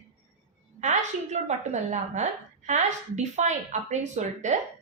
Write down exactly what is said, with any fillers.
hash include மட்டும் இல்லாமல் hash define அப்படின்னு சொல்லிட்டு